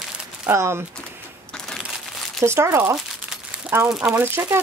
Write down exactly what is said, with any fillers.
Um, to start off, um, I want to check out